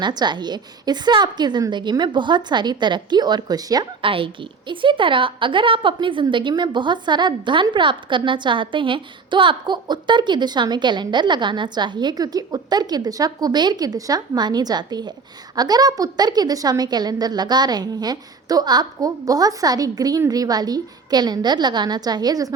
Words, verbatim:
चाहिए। इससे आपकी ज़िंदगी में बहुत सारी तरक्की और खुशियाँ आएगी। इसी तरह अगर आप अपनी ज़िंदगी में बहुत सारा धन प्राप्त करना चाहते हैं तो आपको उत्तर की दिशा में कैलेंडर लगाना चाहिए, क्योंकि उत्तर की दिशा कुबेर की दिशा मानी जाती है। अगर आप उत्तर की दिशा में कैलेंडर लगा रहे हैं तो आपको बहुत सारी ग्रीनरी वाली कैलेंडर लगाना चाहिए, जिसमें